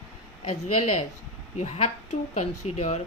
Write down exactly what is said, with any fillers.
as well as you have to consider